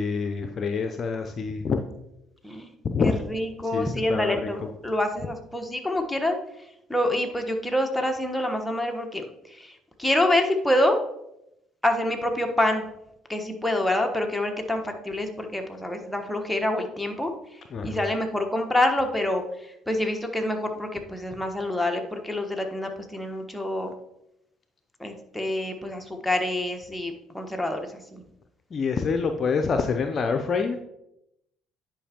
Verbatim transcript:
y fresa, así. Qué rico, sí, sí, ándale, tú lo haces, as- pues sí, como quieras. Lo, y pues yo quiero estar haciendo la masa madre porque quiero ver si puedo hacer mi propio pan, que sí puedo, ¿verdad? Pero quiero ver qué tan factible es porque pues a veces da flojera o el tiempo y sale mejor comprarlo, pero pues he visto que es mejor porque pues es más saludable, porque los de la tienda pues tienen mucho, este, pues azúcares y conservadores así. ¿Y ese lo puedes hacer en la air fryer?